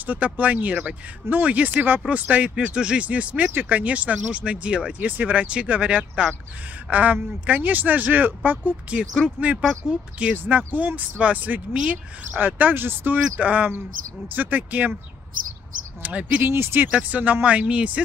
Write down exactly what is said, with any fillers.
что-то планировать. Но если вопрос стоит между жизнью и смертью, конечно, нужно делать, если врачи говорят так. Конечно же, покупки, крупные покупки, знакомства с людьми также стоит все-таки перенести это все на май месяц.